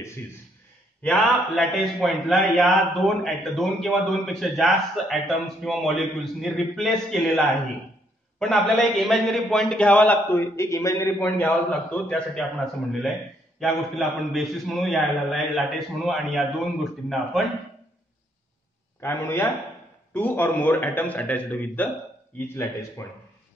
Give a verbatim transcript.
या लॅटेस्ट पॉइंटला या दोन दोन किंवा दोन पेक्षा जास्त ऍटम्स किंवा मॉलिक्युल्सनी रिप्लेस केलेला आहे. पण आपल्याला एक इमॅजिनरी पॉइंट घ्यावा लागतोय, एक इमॅजिनरी पॉइंट घ्यावाच लागतो. त्यासाठी आपण असं म्हणलेलं आहे, या गोष्टीला आपण बेसिस म्हणू, याला लॅटेस्ट म्हणू, आणि या दोन गोष्टींना आपण काय म्हणूया, टू और मोर atoms attached with the each latest point.